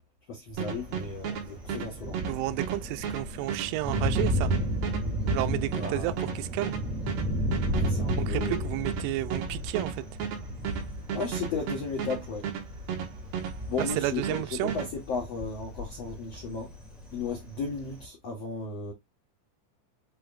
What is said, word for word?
Je sais pas si vous arrive, mais euh, vous êtes très insolent. Vous vous rendez compte, c'est ce qu'on fait aux chiens enragés, ça? On leur met des coups de taser pour qu'ils se calment. On crée plus que vous mettez, vous me piquiez en fait. Ah, c'était la deuxième étape, ouais. Bon, ah, c'est la deuxième option. On va passer par euh, encore cent mille chemins. Il nous reste deux minutes avant, euh,